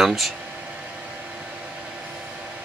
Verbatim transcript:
And